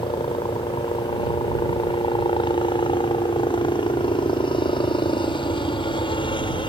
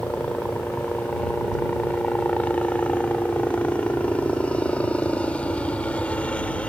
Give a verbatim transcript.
(no speech)